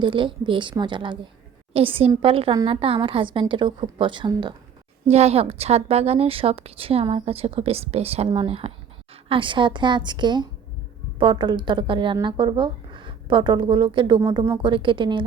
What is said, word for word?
দিলে বেশ মজা লাগে। এই সিম্পল রান্নাটা আমার হাজব্যান্ডেরও খুব পছন্দ। যাই হোক, ছাদ বাগানের সব কিছুই আমার কাছে খুব স্পেশাল মনে হয়। আর সাথে আজকে পটল তরকারি রান্না করব। পটলগুলোকে ডুমো ডুমো করে কেটে নিলাম।